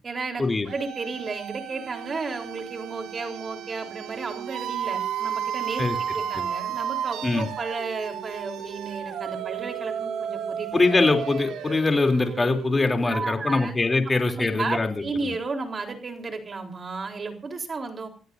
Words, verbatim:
ஏன்னா எனக்கு புரியுது. முன்னாடி தெரியல. என்கிட்ட கேட்டாங்க, உங்களுக்கு இவங்க ஓகே, அவங்க ஓகே அப்படின்ற மாரி அவங்க இல்ல. நம்மகிட்ட சரி, நேர்லயே சரி, சரி. கேட்டாங்க. நமக்கு அவ்ளோ ம். பல ப அப்படின்னு எனக்கு அந்த பல்கலைக்கழகம் கொஞ்சம் புதிது. புரிதல் புது புரிதல் இருந்திருக்காது. புது இடமா இருக்கிறப்ப நமக்கு எதை தேர்வு நம்ம செய்றதுங்கிற யார் அந்த இது. சீனியரோ நம்ம அத தேர்ந்தெடுக்கலாமா? இல்ல புதுசா வந்தோம்